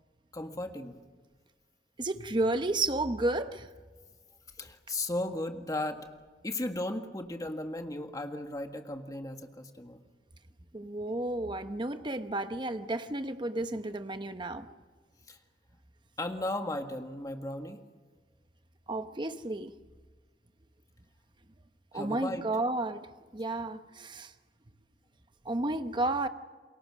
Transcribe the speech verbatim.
Comforting. Is it really so good? So good that if you don't put it on the menu, I will write a complaint as a customer. Whoa, I noted, buddy. I'll definitely put this into the menu now. And now my turn, my brownie. Obviously. Oh Have a my bite. god. Yeah. Oh my god.